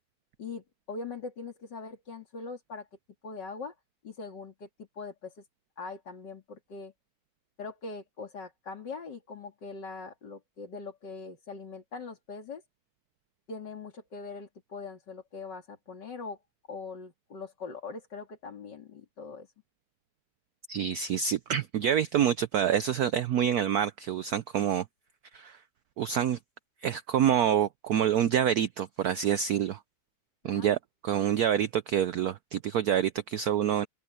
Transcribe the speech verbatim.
Y obviamente tienes que saber qué anzuelo es para qué tipo de agua y según qué tipo de peces hay también, porque creo que, o sea, cambia y como que la lo que de lo que se alimentan los peces tiene mucho que ver el tipo de anzuelo que vas a poner o o los colores, creo que también y todo eso. Sí, sí, sí. Yo he visto mucho, para eso es, es muy en el mar que usan como, usan, es como, como un llaverito, por así decirlo. Un Ajá. ya, con un llaverito que los típicos llaveritos que usa uno